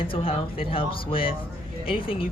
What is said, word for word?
Mental health, it helps with anything you